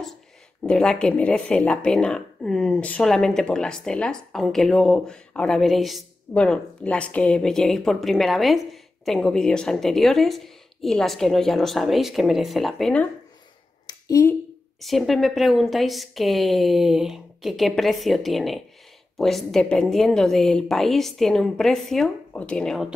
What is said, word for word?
De verdad que merece la pena mmm, solamente por las telas, aunque luego ahora veréis, bueno, las que lleguéis por primera vez, tengo vídeos anteriores, y las que no ya lo sabéis que merece la pena. Y siempre me preguntáis que, que qué precio tiene. Pues dependiendo del país tiene un precio o tiene otro.